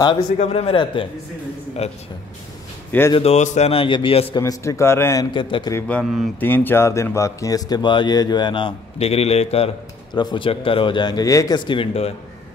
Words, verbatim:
आप इसी कमरे में रहते हैं? इसी में, इसी में। अच्छा, ये जो दोस्त है ना, ये बी एस केमिस्ट्री कर रहे हैं, इनके तकरीबन तीन चार दिन बाकी हैं, इसके बाद ये जो है ना डिग्री लेकर रफू चक्कर हो जाएंगे। ये किसकी विंडो है?